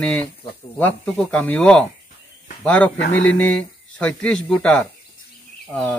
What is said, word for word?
ni waktu ko kami wo baro family ni saitrish butar